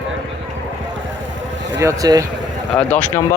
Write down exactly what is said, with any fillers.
এটি হচ্ছে দশ নম্বর